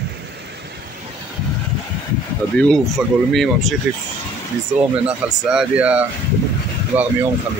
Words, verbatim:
הביוב הגולמי ממשיך לזרום לנחל סעדיה כבר מיום חמישי.